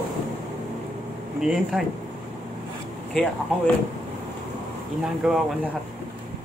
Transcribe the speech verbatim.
Hindi hintay. Kaya ako eh, inagawa ko lahat.